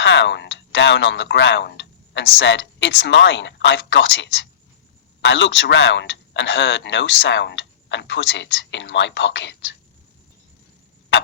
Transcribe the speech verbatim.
pound down on the ground and said, "It's mine, I've got it." I looked around and heard no sound and put it in my pocket. A